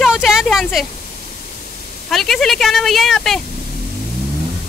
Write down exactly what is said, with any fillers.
ऊंचा है, ध्यान से हल्के से लेके आना भैया यहाँ पे।